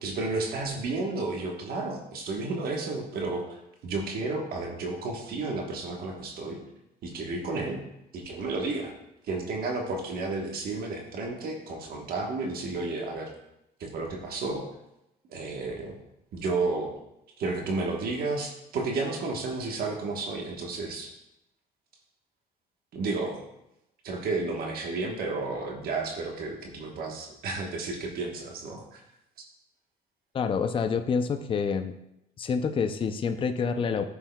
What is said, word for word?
Pues, pero lo estás viendo. Y yo, claro, estoy viendo eso, pero yo quiero, a ver, yo confío en la persona con la que estoy y quiero ir con él y que él me lo diga. Que él tenga la oportunidad de decirme de frente, confrontarlo y decirle, oye, a ver, ¿qué fue lo que pasó? Eh, yo quiero que tú me lo digas, porque ya nos conocemos y sabe cómo soy. Entonces, digo, creo que lo manejé bien, pero ya espero que, que tú me puedas decir qué piensas, ¿no? Claro, o sea, yo pienso que siento que sí, siempre hay que darle la